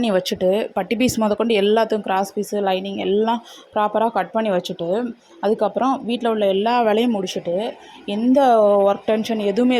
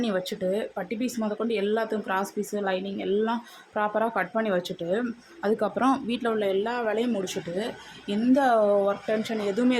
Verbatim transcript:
பண்ணி வச்சுட்டு பட்டி பீஸ் முதற்கொண்டு எல்லாத்துக்கும் கிராஸ் பீஸு லைனிங் எல்லாம் ப்ராப்பராக கட் பண்ணி வச்சுட்டு அதுக்கப்புறம் வீட்டில் உள்ள எல்லா வேலையும் முடிச்சுட்டு எந்த ஒர்க் டென்ஷன் எதுவுமே